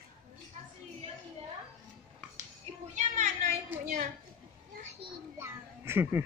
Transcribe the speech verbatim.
Kasihan ya. Ibunya mana ibunya? Ya hilang.